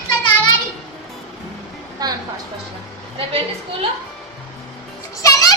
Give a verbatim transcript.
first first రేపు ఏంటి స్కూల్లో